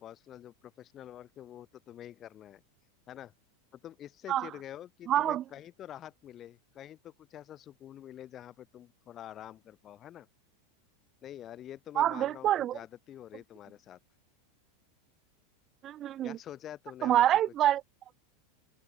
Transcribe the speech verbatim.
Personal जो professional work है वो तो तुम्हें ही करना है, है ना? तो तुम इससे हाँ, चिढ़ गए हो कि हाँ, तुम्हें वो कहीं तो राहत मिले, कहीं तो कुछ ऐसा सुकून मिले जहाँ पे तुम थोड़ा आराम कर पाओ, है ना? नहीं यार, ये तो मैं हाँ, मान रहा हूँ बिल्कुल, कि वो ज्यादती हो रही तुम्हारे साथ। हुँ, हुँ, क्या हुँ। सोचा है तो तुमने तुम्हारा वैसे इस कुछ? बारे